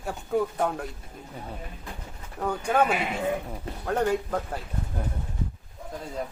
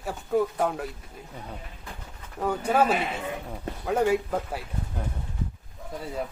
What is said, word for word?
F two ತಗೊಂಡೋಗಿದ್ದೀವಿ. ಚೆನ್ನಾಗಿ ಬಂದಿದೆ, ಒಳ್ಳೆ ವೆಯ್ಟ್ ಬರ್ತಾ ಇದೆ.